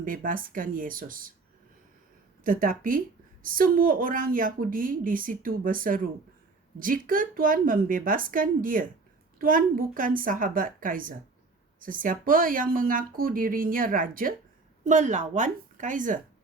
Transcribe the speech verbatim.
membebaskan Yesus. Tetapi semua orang Yahudi di situ berseru, "Jika Tuan membebaskan dia, Tuan bukan sahabat Kaisar. Sesiapa yang mengaku dirinya raja, melawan Kaisar."